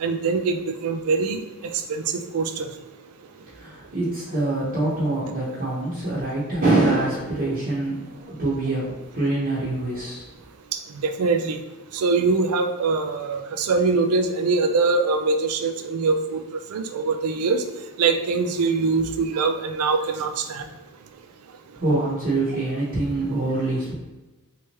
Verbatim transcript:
and then it became very expensive coaster. It's the thought o- that counts, right? The aspiration to be a culinary whiz. Definitely. So you have uh, so have you noticed any other uh, major shifts in your food preference over the years, like things you used to love and now cannot stand? Oh, absolutely. Anything overly